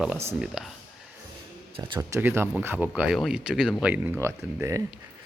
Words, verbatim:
봤습니다. 자, 저쪽에도 한번 가볼까요? 이쪽에도 뭐가 있는 것 같은데.